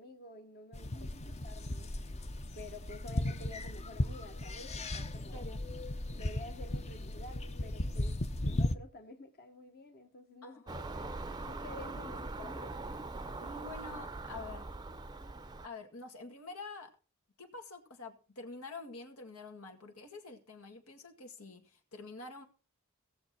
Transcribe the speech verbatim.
amigo y no me gusta escucharme, pero pues obviamente ella es mi mejor amiga, ¿sabes? Debería ser mi prioridad, pero pues el otro también me cae muy bien, entonces no sé. Bueno, a ver, a ver, no sé, en primera, ¿qué pasó? O sea, ¿terminaron bien o terminaron mal? Porque ese es el tema. Yo pienso que si terminaron